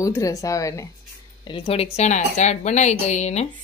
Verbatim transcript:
ઉધરસ આવે ને એટલે થોડીક ચણા ચાટ બનાવી દઈએ ને